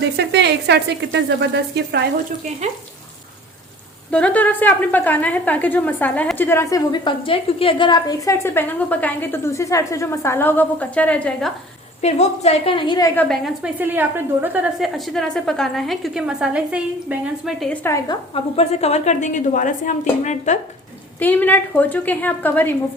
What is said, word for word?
देख सकते हैं एक साइड से कितने ज़बरदस्त ये फ्राई हो चुके हैं। दोनों तरफ से आपने पकाना है ताकि जो मसाला है अच्छी तरह से वो भी पक जाए, क्योंकि अगर आप एक साइड से बैंगन को पकाएंगे तो दूसरी साइड से जो मसाला होगा वो कच्चा रह जाएगा, फिर वो जायका नहीं रहेगा बैंगन्स में। इसीलिए आपने दोनों तरफ से अच्छी तरह से पकाना है, क्योंकि मसाले से ही बैंगन्स में टेस्ट आएगा। आप ऊपर से कवर कर देंगे दोबारा से हम तीन मिनट तक। तीन मिनट हो चुके हैं, अब कवर रिमूव